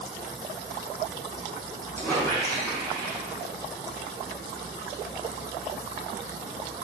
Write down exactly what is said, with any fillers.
(no speech)